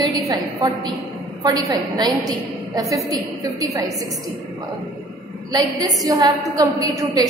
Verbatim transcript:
eighty-five, forty, forty-five, ninety, uh, fifty, fifty-five, sixty. Like this you have to complete rotation.